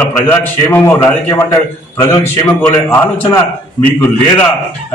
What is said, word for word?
ప్రజాక్షేమము రాజకీయం అంటే ప్రజల క్షేమం కోలే ఆలోచన మీకు లేదా